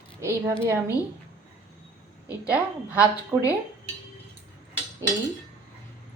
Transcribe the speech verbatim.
এইভাবে আমি এটা ভাঁজ করে এই